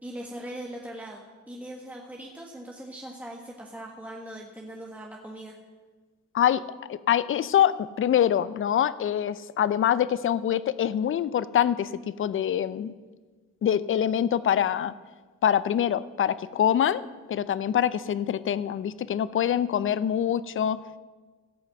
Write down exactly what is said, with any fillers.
Y le cerré del otro lado. Y le hice agujeritos, entonces ella ahí se pasaba jugando, intentando sacar la comida. Hay, hay, eso primero, ¿no? Es, además de que sea un juguete, es muy importante ese tipo de, de elemento para, para, primero, para que coman, pero también para que se entretengan, ¿viste? Que no pueden comer mucho.